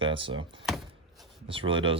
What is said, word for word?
that. So this really does